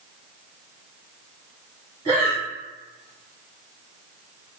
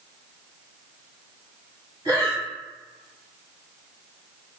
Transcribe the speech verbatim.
(no speech)